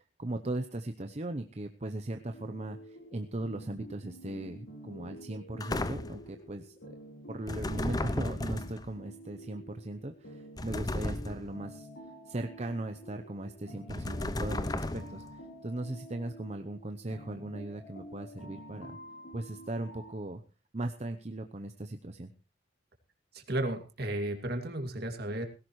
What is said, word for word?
como toda esta situación y que, pues, de cierta forma, en todos los ámbitos esté como al cien por ciento, aunque, pues, eh, por el momento no no estoy como este cien por ciento. Me gustaría estar lo más cercano a estar como a este cien por ciento en todos los aspectos. Entonces, no sé si tengas como algún consejo, alguna ayuda que me pueda servir para, pues, estar un poco más tranquilo con esta situación. Sí, claro, eh, pero antes me gustaría saber